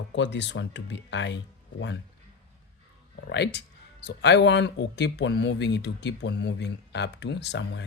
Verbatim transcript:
I'll call this one to be I one. All right. So I one will keep on moving. It will keep on moving up to somewhere.